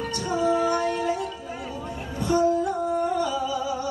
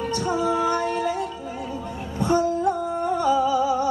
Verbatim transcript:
ชายเล็กพัน